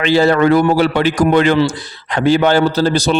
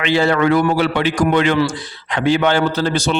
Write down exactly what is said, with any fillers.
യായ ഉലൂമുകൾ പഠിക്കുമ്പോഴും ഹബീബായ മുത്തുനബി